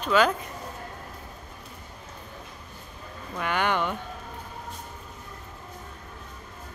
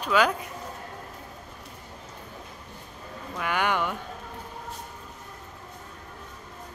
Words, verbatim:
Work? Wow.